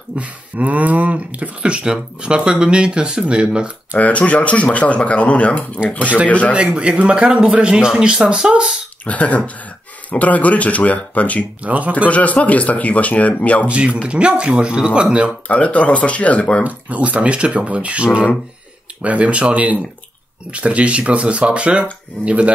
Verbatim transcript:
Mmm, to faktycznie. Smaku jakby mniej intensywny jednak. E, czuć, ale czuć maślaność makaronu, nie? Jak to się tak jakby, jakby, jakby makaron był wyraźniejszy no. niż sam sos? No trochę goryczy czuję, powiem ci. No, tylko, że smak jest taki właśnie miałki. Dziwny, taki miałki właśnie, mm. dokładnie. Ale trochę ostrości jazdy, powiem. No, usta mnie szczypią, powiem ci szczerze. Mm. Bo ja wiem, czy oni czterdzieści procent słabszy, nie wydaje